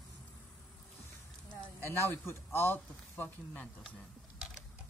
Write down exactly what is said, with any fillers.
No, and now we put all the fucking Mentos in.